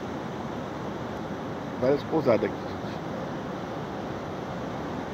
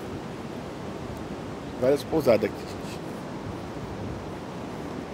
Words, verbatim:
Várias pousadas aqui.